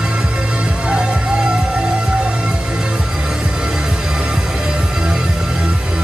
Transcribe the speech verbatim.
(no speech)